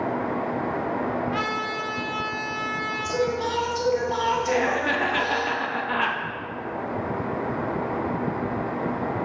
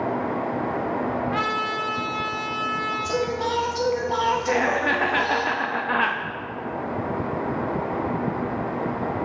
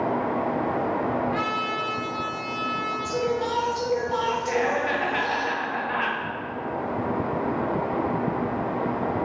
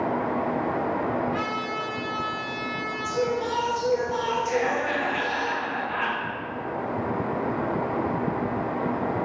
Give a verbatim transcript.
Tinkerbell, Tinkerbell, Tinkerbell.